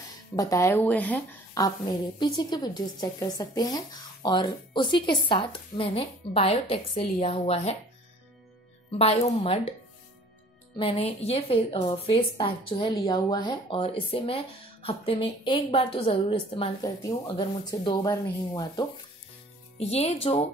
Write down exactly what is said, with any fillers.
बताए हुए हैं, आप मेरे पीछे के वीडियोस चेक कर सकते हैं। और उसी के साथ मैंने बायोटेक से लिया हुआ है बायोमड। मैंने ये फे, फेस पैक जो है लिया हुआ है और इसे मैं हफ्ते में एक बार तो ज़रूर इस्तेमाल करती हूँ, अगर मुझसे दो बार नहीं हुआ तो। ये जो